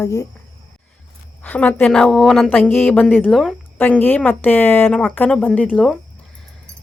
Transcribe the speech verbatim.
ಹಾಗೆ ಮತ್ತು ನಾವು ನನ್ನ ತಂಗಿ ಬಂದಿದ್ಲು, ತಂಗಿ ಮತ್ತು ನಮ್ಮ ಅಕ್ಕನೂ ಬಂದಿದ್ಲು.